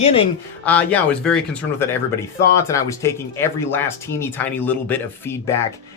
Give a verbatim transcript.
beginning, uh, yeah, I was very concerned with what everybody thought, and I was taking every last teeny tiny little bit of feedback